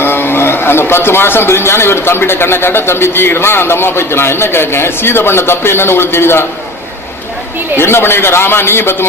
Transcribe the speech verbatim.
அந்த பத்து மாசம் பிரிஞ்சானு இவர் தம்பிகிட்ட கண்ணை காட்ட தம்பி தீக்கிடுறான். அந்த அம்மா போய் நான் என்ன கேட்கேன், சீதை பண்ண தப்பு என்னன்னு உங்களுக்கு தெரியுதா? என்ன பண்ணிக்கிட்ட ராமா நீ பத்து